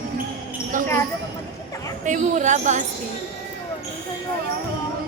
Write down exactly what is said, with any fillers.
Ay, mura ba, Asti?